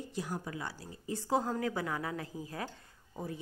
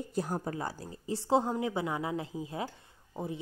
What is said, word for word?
यहाँ पर ला देंगे। इसको हमने बनाना नहीं है और